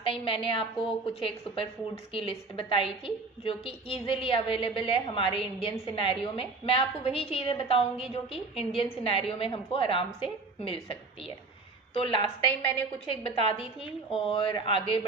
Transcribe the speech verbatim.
Time मैंने आपको कुछ एक सुपर फूड्स की लिस्ट बताई थी जो कि इजीली अवेलेबल है हमारे इंडियन सिनेरियो में। मैं आपको वही चीज़ें बताऊंगी जो कि इंडियन सिनेरियो में हमको आराम से मिल सकती है। तो लास्ट टाइम मैंने कुछ एक बता दी थी और आगे